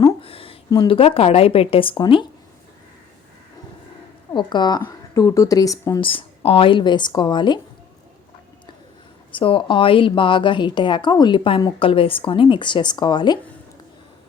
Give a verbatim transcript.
ముందుగా కడాయి పెట్టేసుకొని ఒక two to three spoons oil వేసుకోవాలి. సో ఆయిల్ బాగా హీట్ అయ్యాక ఉల్లిపాయ ముక్కలు వేసుకొని మిక్స్ చేసుకోవాలి.